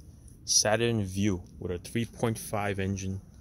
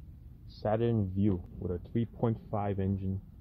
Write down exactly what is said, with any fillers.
Saturn Vue with a three point five engine